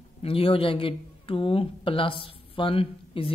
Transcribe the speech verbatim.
ये हो जाएंगे टू प्लस वन इज